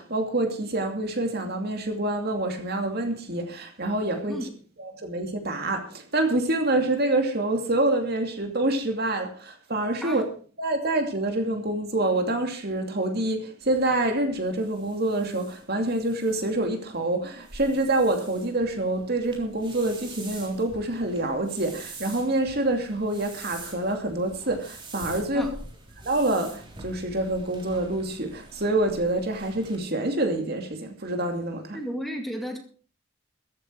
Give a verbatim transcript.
包括提前会设想到面试官问我什么样的问题，然后也会提前准备一些答案。但不幸的是，那个时候所有的面试都失败了，反而是我在在职的这份工作，我当时投递现在任职的这份工作的时候，完全就是随手一投，甚至在我投递的时候，对这份工作的具体内容都不是很了解，然后面试的时候也卡壳了很多次，反而最后拿到了就是这份工作的录取，所以我觉得这还是挺玄学的一件事情，不知道你怎么看？我也觉得。